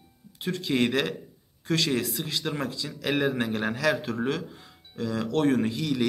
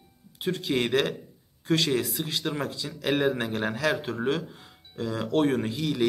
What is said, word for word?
Türkiye'yi de köşeye sıkıştırmak için ellerinden gelen her türlü e, oyunu, hileyi